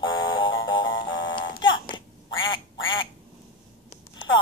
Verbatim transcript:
duck,